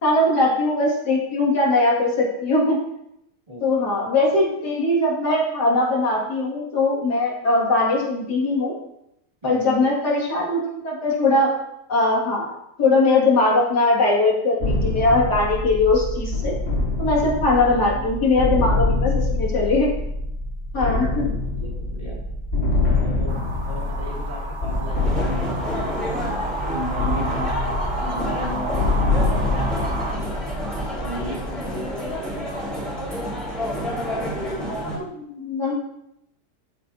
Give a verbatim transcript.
खाना तो जाती हूँ, बस देखती हूँ क्या नया कर सकती हूँ। तो हाँ, वैसे डेली जब मैं खाना बनाती हूँ तो मैं अ, गाने सुनती ही हूँ। पर जब हम्म। मैं परेशान होती हूँ तब मैं थोड़ा आ, हाँ, थोड़ा मेरा दिमाग अपना डाइवर्ट करने के लिए, हटाने के लिए उस चीज से, तो मैं सिर्फ खाना बनाती हूँ कि मेरा दिमाग अभी बस इसमें चले। हाँ। हम्म, ये तो बढ़िया। तो और बताइए कुछ आपके पास लाइक कोई इन्फॉर्मेशन हमारे नॉर्थ ईस्ट में बताइए।